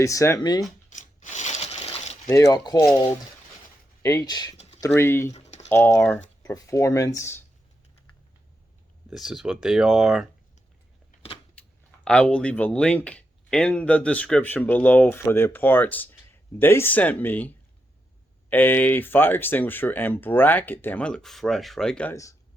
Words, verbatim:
they sent me. They are called H three R Performance. This is what they are. I will leave a link in the description below for their parts. They sent me a fire extinguisher and bracket. Damn, I look fresh, right, guys?